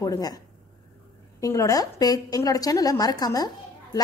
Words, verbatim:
போடுங்க. எங்களோட எங்களோட சேனலை மறக்காம